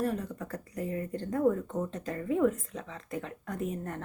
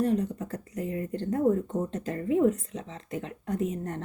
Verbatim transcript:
அழகு பக்கத்தில் எழுதியிருந்த ஒரு கோட்டை தழுவி ஒரு சில வார்த்தைகள். அது என்னன்னா,